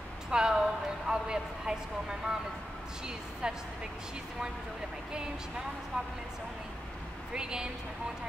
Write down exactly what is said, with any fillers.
twelve and all the way up to high school. My mom is, she's such the big, she's the one who's always at my games. She, my mom has bought me missed only three games my whole entire